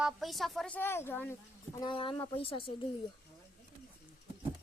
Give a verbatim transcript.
આ પૈસા ફરશે અને આમાં પૈસા છે જોઈ લો.